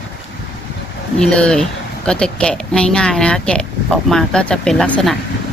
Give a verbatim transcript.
นี่เลยก็จะแกะง่ายๆนะคะแกะออกมาก็จะเป็นลักษณะ